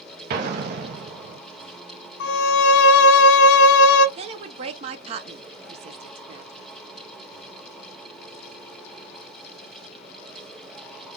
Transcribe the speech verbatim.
Then it would break my pattern, persisted Square.